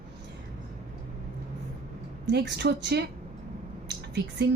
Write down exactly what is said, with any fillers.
next হচ্ছে fixing